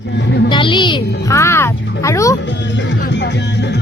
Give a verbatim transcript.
দালি ভাত আৰু